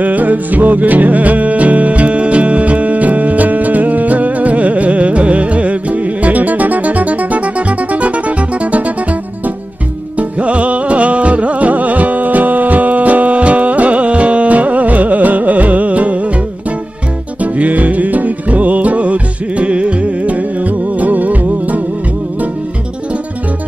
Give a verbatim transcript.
z ogniem kara wielkości.